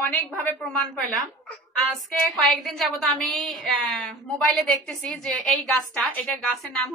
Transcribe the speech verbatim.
অনেক ভাবে প্রমাণ পেলাম। আজকে কয়েকদিন যাবত আমি মোবাইলে দেখতেছি যে এই গাছটা, এটা গাছের নাম